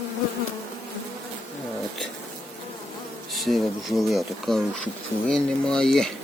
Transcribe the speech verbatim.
От. Сила бджоли, а то кажуть, що пчоли немає.